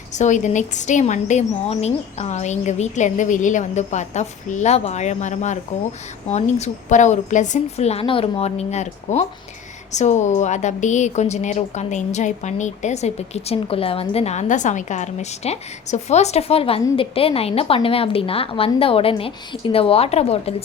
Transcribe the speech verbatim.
So இது next day Monday morning எங்கள் வீட்டிலேருந்து வெளியில் வந்து பார்த்தா ஃபுல்லாக வாழை மரமாக இருக்கும். மார்னிங் சூப்பராக ஒரு ப்ளசன்ட்ஃபுல்லான ஒரு மார்னிங்காக இருக்கும். ஸோ அது அப்படியே கொஞ்சம் நேரம் உட்காந்து என்ஜாய் பண்ணிவிட்டு ஸோ இப்போ கிச்சனுக்குள்ளே வந்து நான் தான் சமைக்க ஆரம்பிச்சிட்டேன். ஸோ ஃபர்ஸ்ட் ஆஃப் ஆல் வந்துட்டு நான் என்ன பண்ணுவேன் அப்படின்னா, வந்த உடனே இந்த வாட்டர் பாட்டில்ஸ்